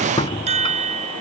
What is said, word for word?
(no speech)